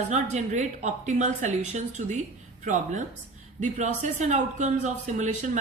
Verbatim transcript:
does not generate optimal solutions to the problems. The process and outcomes of simulation